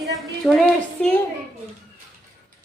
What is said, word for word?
চলে এসছি